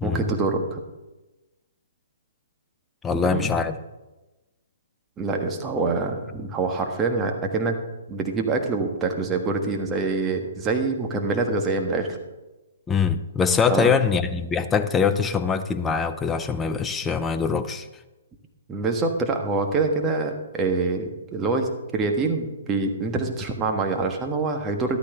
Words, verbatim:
ممكن تدورك. والله مش عارف. لا يا اسطى، هو هو حرفيا يعني اكنك بتجيب اكل وبتاكله زي بروتين، زي زي مكملات غذائيه من الاخر. امم بس هو تقريبا فاهم. يعني بيحتاج تقريبا تشرب ميه كتير معاه وكده عشان ما يبقاش ما يضركش. بالظبط. لا هو كده كده إيه، اللي هو الكرياتين بي... انت لازم تشرب معاه ميه علشان هو هيضر